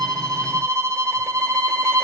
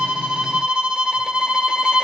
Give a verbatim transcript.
(no speech)